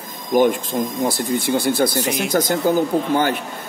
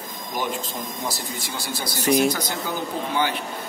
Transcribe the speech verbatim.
Lógico, são uma cento e vinte e cinco, uma cento e sessenta. Sim. A cento e sessenta anda um pouco mais.